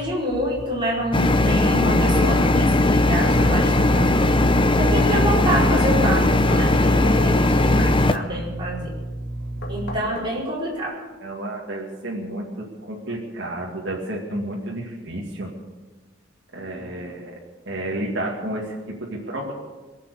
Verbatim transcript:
Depende muito, leva muito tempo, a pessoa tem que explicar, você tem que voltar a fazer o básico, né? Tá bem fazer. Então é bem complicado. Ela deve ser muito complicado, deve ser muito difícil é, é, lidar com esse tipo de problema.